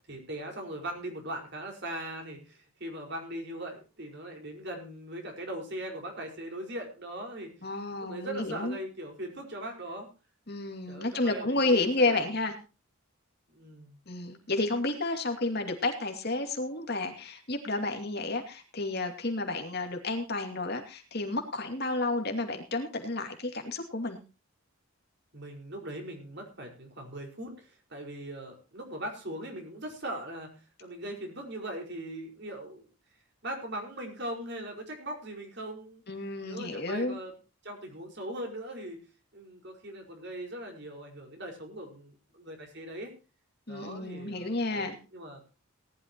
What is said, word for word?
thì té xong rồi văng đi một đoạn khá là xa. Thì khi mà văng đi như vậy thì nó lại đến gần với cả cái đầu xe của bác tài xế đối diện đó, thì Ờ, lúc đấy rất là nguy sợ, hiểm. gây kiểu phiền phức cho bác đó. Ừm, Trời nói ơi, chung cảm là ơn cũng nguy hiểm ghê bạn ha. Ừm. Ừm, vậy thì không biết á, sau khi mà được bác tài xế xuống và giúp đỡ bạn như vậy á, thì, ờ, khi mà bạn, ờ, được an toàn rồi á, thì mất khoảng bao lâu để mà bạn trấn tĩnh lại cái cảm xúc của mình? Mình lúc đấy mình mất phải đến khoảng mười phút, tại vì, ờ, lúc mà bác xuống ấy mình cũng rất sợ là, ờ, mình gây phiền phức như vậy thì liệu bác có mắng mình không hay là có trách móc gì mình không? Ừm, Nếu mà chẳng may mà hiểu. trong tình huống xấu hơn nữa thì, ừm, có khi là còn gây rất là nhiều ảnh hưởng đến đời sống của người tài xế đấy ấy. Đó, Ừm, thì, hiểu ờ, nha. đấy, nhưng mà